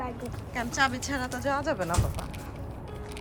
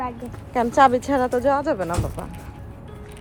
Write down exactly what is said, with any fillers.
কেন চাবি ছাড়া তো যাওয়া যাবে না বাবা।